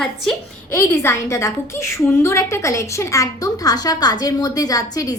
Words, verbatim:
এই ডিজাইনটা দেখো কি সুন্দর একটা কালেকশন, একদম ঠাসা কাজের মধ্যে যাচ্ছে।